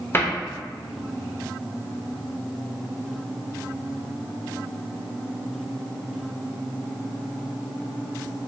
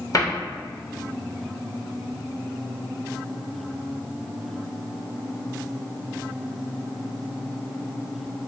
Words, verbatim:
(no speech)